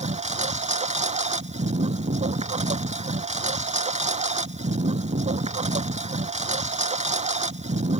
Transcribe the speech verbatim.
(no speech)